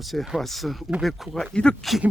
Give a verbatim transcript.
왔어. 우베코가 이렇게